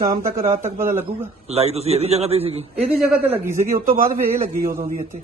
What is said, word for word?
ਸ਼ਾਮ ਤੱਕ ਰਾਤ ਤੱਕ ਪਤਾ ਲੱਗੂਗਾ। ਲਾਈ ਤੁਸੀਂ ਇਹਦੀ ਜਗ੍ਹਾ ਤੇ ਸੀਗੀ? ਇਹਦੀ ਜਗ੍ਹਾ ਤੇ ਲੱਗੀ ਸੀਗੀ, ਉਸ ਤੋਂ ਬਾਅਦ ਫੇਰ ਇਹ ਲੱਗੀ ਉਦੋਂ ਦੀ ਇੱਥੇ।